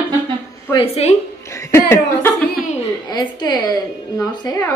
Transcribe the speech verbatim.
Pues sí, pero sí, es que, no sé,